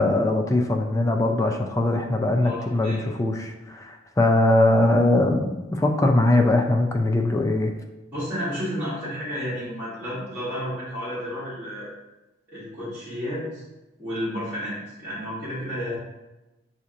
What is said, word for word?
لطيفة مننا برضو عشان خاطر احنا بقالنا كتير ما بنشوفوش. ففكر معايا بقى احنا ممكن نجيب له ايه. بص انا بشوف ان اكتر حاجه يعني ما لا لا ضرر منها ولا ضرار، ال- الكوتشيات والبرفانات، يعني هو كده كده